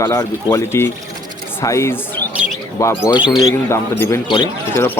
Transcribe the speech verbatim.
Colour, quality, size বা বয়স অনুযায়ী কিন্তু দামটা ডিপেন্ড করে। এছাড়াও